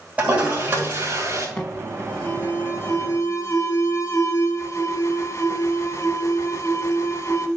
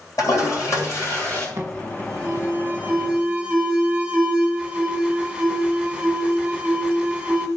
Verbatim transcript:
(no speech)